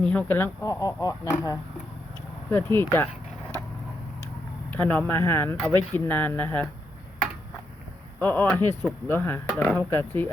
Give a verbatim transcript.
นี่เขากำลังอ้อๆนะคะ เพื่อที่จะถนอมอาหารเอาไว้กินนานนะคะอ้อๆให้สุกแล้วค่ะแล้วเขากะทิ